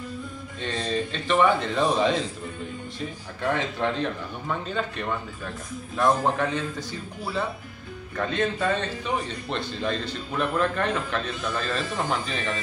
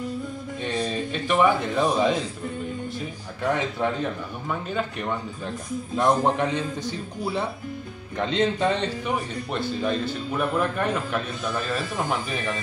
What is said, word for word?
Eh, esto va del lado de adentro del vehículo, ¿sí? Acá entrarían las dos mangueras que van desde acá. El agua caliente circula, calienta esto y después el aire circula por acá y nos calienta el aire adentro, nos mantiene caliente.